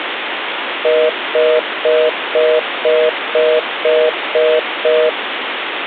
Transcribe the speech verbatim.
(no speech)